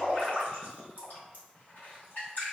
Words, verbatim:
(no speech)